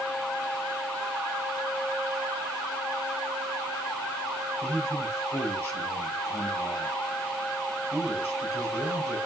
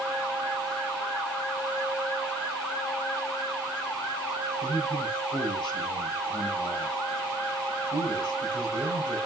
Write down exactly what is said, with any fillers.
Anything foolish you want to come around. Foolish because they don't get